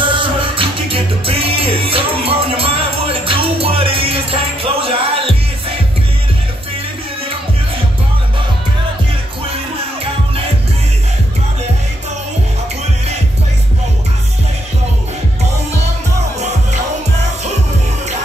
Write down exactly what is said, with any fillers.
You can get the biz. Something on your mind, what it do, what it is. Can't close your eyelids. See it fitted, it fitted. Yeah, I'm guilty of ballin', but I better get it quitted. I don't admit it. Probably hate though. I put it in Facebook. I stay low. On my mama, on my hood.